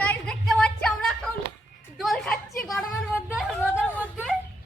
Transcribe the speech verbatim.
দেখতে পাচ্ছি আমরা এখন দোল খাচ্ছি গরমের মধ্যে রোদের মধ্যে।